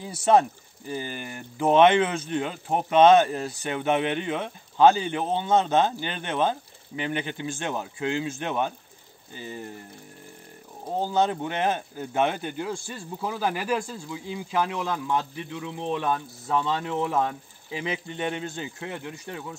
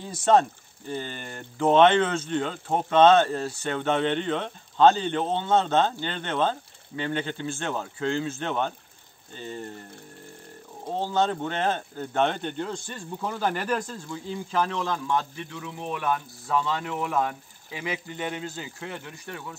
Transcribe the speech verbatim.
İnsan e, doğayı özlüyor, toprağa e, sevda veriyor. Haliyle onlar da nerede var? Memleketimizde var, köyümüzde var. E, onları buraya e, davet ediyoruz. Siz bu konuda ne dersiniz? Bu imkanı olan, maddi durumu olan, zamanı olan emeklilerimizin köye dönüşleri konusunda